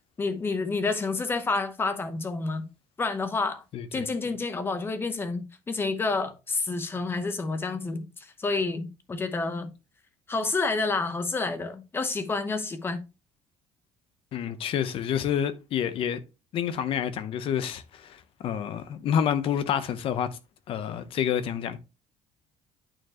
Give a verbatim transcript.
你你你的城市在发发展中吗？不然的话，渐渐渐渐，搞不好就会变成变成一个死城还是什么这样子。所以我觉得好事来的啦，好事来的，要习惯，要习惯。嗯，确实就是也也另一方面来讲，就是呃慢慢步入大城市的话，呃，这个讲讲